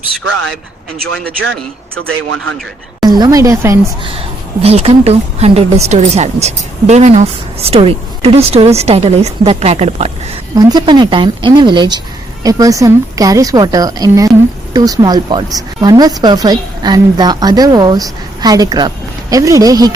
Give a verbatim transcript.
Subscribe and join the journey till day one hundred. Hello my dear friends, welcome to one hundred Day Story Challenge. Day one of story. Today's story's title is The Cracked Pot. Once upon a time in a village, a person carries water in two small pots. One was perfect and the other was had a crop. Every day he